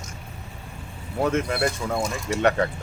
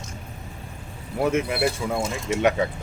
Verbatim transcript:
ಮೋದಿ ಮೇಲೆ ಚುನಾವಣೆ ಗೆಲ್ಲಕ್ಕಾಗ್ತದೆ.